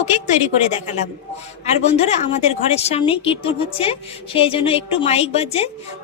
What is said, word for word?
Cake তৈরি করে দেখালাম। আর বন্ধুরা, আমাদের ঘরের সামনেই কীর্তন হচ্ছে, সেই জন্য একটু মাইক বাজছে।